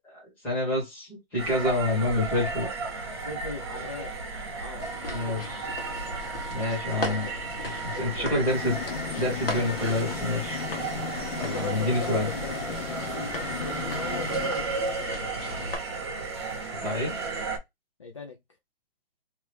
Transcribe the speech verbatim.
ثانية بس، في كذا نوع من الفلفل. الفلفل الحراق. ماشي ماشي يا عم. بس انت شكلك دارس دارس الدنيا كلها، بس ماشي. طب اديني سؤال. بتاع ايه؟ تايتانيك.